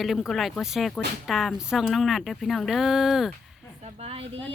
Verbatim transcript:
อย่าลืมกดไลค์กดแชร์กดติดตามส่องน้องนัดด้วยพี่น้องเด้อสบายดี